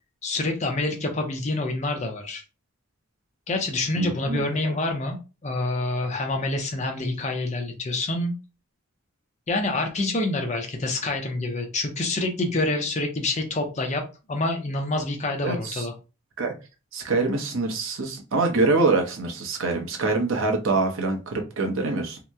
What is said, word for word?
Sürekli amelelik yapabildiğin oyunlar da var. Gerçi Hı düşününce buna bir hı. örneğin var mı? Ee, hem amelesin hem de hikaye ilerletiyorsun. Yani R P G oyunları belki de Skyrim gibi. Çünkü sürekli görev, sürekli bir şey topla yap ama inanılmaz bir hikaye de var Evet. ortada. Sky- Skyrim'e sınırsız ama görev olarak sınırsız Skyrim. Skyrim'de her dağı falan kırıp gönderemiyorsun.